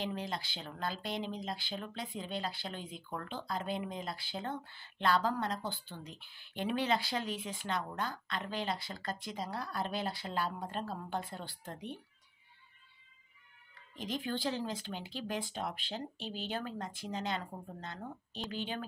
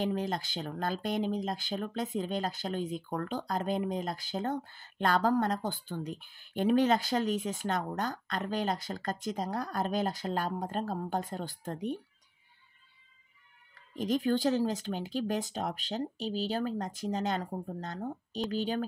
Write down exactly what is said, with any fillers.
ఎనిమిది లక్షలు. నలభై ఎనిమిది లక్షలు ప్లస్ ఇరవై లక్షలు ఈజ్ ఈక్వల్ టు అరవై ఎనిమిది లక్షలు లాభం మనకు వస్తుంది. ఎనిమిది లక్షలు తీసేసినా కూడా అరవై లక్షలు ఖచ్చితంగా అరవై లక్షల లాభం మాత్రం కంపల్సరీ వస్తుంది. ఇది ఫ్యూచర్ ఇన్వెస్ట్మెంట్కి బెస్ట్ ఆప్షన్. ఈ వీడియో మీకు నచ్చిందని అనుకుంటున్నాను. ఈ వీడియో